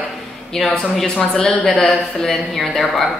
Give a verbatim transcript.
you know, someone who just wants a little bit of filling in here and there, but I'm